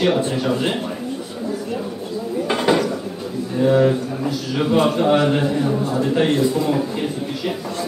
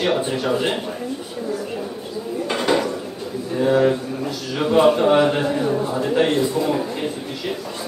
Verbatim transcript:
Açılışımızı. Je veux adeta comme